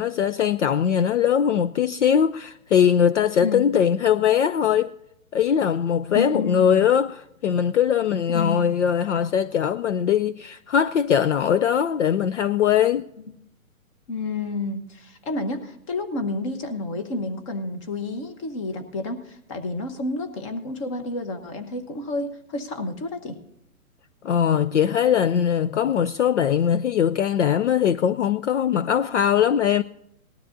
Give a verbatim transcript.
nó sẽ sang trọng và nó lớn hơn một tí xíu thì người ta sẽ tính Ừ. tiền theo vé thôi. Ý là một vé một Ừ. người á, thì mình cứ lên mình Ừ. ngồi rồi họ sẽ chở mình đi hết cái chợ nổi đó để mình tham quan. Ừm. Em bảo nhá, cái lúc mà mình đi chợ nổi ấy thì mình có cần chú ý cái gì đặc biệt không? Tại vì nó sông nước thì em cũng chưa bao đi bao giờ và em thấy cũng hơi hơi sợ một chút đó chị. Ờ, chị thấy là có một số bạn mà thí dụ can đảm á, thì cũng không có mặc áo phao lắm em.